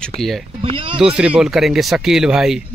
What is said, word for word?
चुकी है। दूसरी बॉल करेंगे शकील भाई।